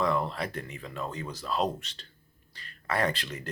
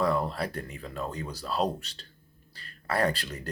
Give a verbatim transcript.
Well, I didn't even know he was the host. I actually